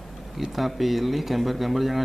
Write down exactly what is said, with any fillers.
Kita pilih gambar-gambar yang